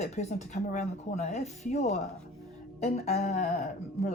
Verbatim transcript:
that person to come around the corner. If you're in a